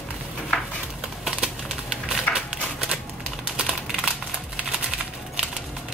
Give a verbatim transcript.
(no speech)